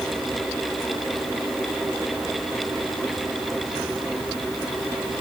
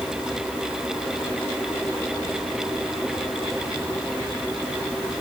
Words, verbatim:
(no speech)